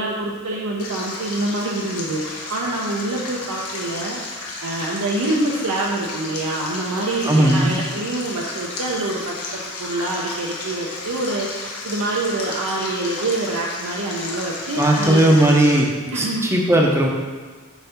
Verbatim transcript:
பொருட்களையும் வந்து காமிச்சு இந்த மாதிரி இருந்தது. ஆனால் நாங்கள் உள்ளே போய் பார்க்கல, அந்த இரும்பு ஸ்லாப் இருக்கும் இல்லையா, அந்த மாதிரி எல்லா இடத்துலையும் வச்சு வச்சு அதில் ஒரு கஷ்டம் ஃபுல்லாக அதை இறக்கி வச்சு ஒரு இது மாதிரி ஒரு ஆறு ஏழு ரேக் மாதிரி அந்த மாதிரி வச்சு பார்க்கவே மாதிரி சீப்பாக இருக்கிறோம்.